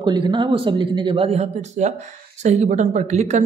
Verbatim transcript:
को लिखना है वो सब लिखने के बाद यहाँ पर से आप सही के बटन पर क्लिक करना